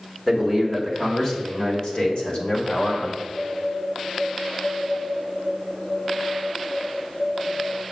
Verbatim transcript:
They believe that the Congress of the United States has no power on